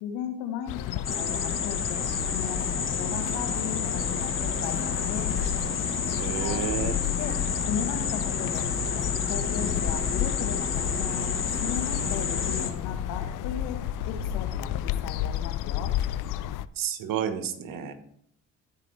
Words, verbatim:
自然と毎日の会話が増えて、見られる人がパーティーを楽しむ世界なんです。へで、褒められたことで、高校時やグループでの活動を自信を持ってできるようになったというエピソードも実際にありますよ。すごいですね。